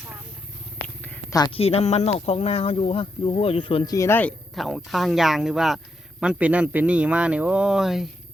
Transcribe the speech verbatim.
ถ้าขี่น้ำมันนอกของหน้าเขาอยู่ฮะอยู่หัวอยู่สวนขี่ได้ถ้าออกทางยางหรือว่ามันเป็นนั่นเป็นนี่มาเนี่ยโอ้ย